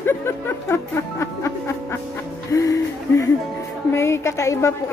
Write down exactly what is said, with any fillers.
May kakaiba po